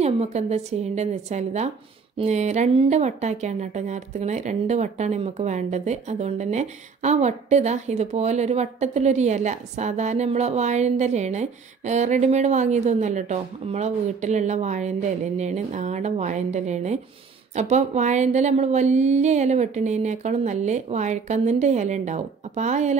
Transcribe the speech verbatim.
നമുക്ക് എന്താ ചെയ്യേണ്ടതെന്ന് വെച്ചാൽ ഇതാ രണ്ട് വട്ടാക്കിയാണ് കേട്ടോ ഞാൻ എടുത്തുക്കണേ. രണ്ട് വട്ടാണ് നമുക്ക് വേണ്ടത്. അതുകൊണ്ട് തന്നെ ആ വട്ട് ഇതാ ഇതുപോലെ ഒരു വട്ടത്തിലൊരു ഇല, സാധാരണ നമ്മളെ വാഴൻ്റെ ഇലയാണ്, റെഡിമെയ്ഡ് വാങ്ങിയതൊന്നുമല്ല കേട്ടോ, നമ്മളെ വീട്ടിലുള്ള വാഴൻ്റെ ഇല തന്നെയാണ്, നാടൻ വാഴൻ്റെ ഇലയാണ്. അപ്പോൾ വാഴൻ്റെ ഇല നമ്മൾ വലിയ ഇല വെട്ടണതിനേക്കാളും നല്ല വാഴക്കന്നിൻ്റെ ഇല ഉണ്ടാവും. അപ്പോൾ ആ ഇല